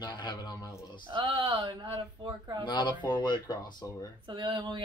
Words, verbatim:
Not have it on my list. Oh, not a four crossover. Not a four-way crossover. So the only one we